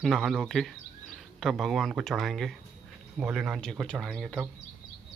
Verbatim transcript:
नहा धो के तब भगवान को चढ़ाएंगे, भोलेनाथ जी को चढ़ाएंगे तब।